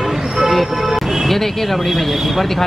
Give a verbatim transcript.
ये देखिए रबड़ी भैया, एक बार दिखा